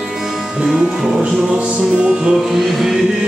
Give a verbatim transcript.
І у кожного смуток і біль.